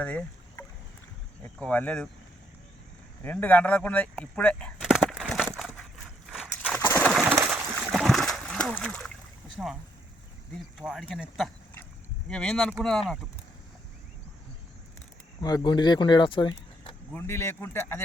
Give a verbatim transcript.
అది ఎక్కువ వల్లేదు, రెండు గంటలకు ఉన్నది ఇప్పుడే. చూసినావా దీని పాడికని ఎత్త ఇక ఏందనుకున్నది అన్నట్టు. గుండి లేకుండా ఏడొస్తుంది, గుండి లేకుంటే అదే